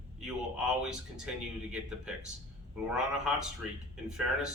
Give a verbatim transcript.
you will always continue to get the picks. When we're on a hot streak, in fairness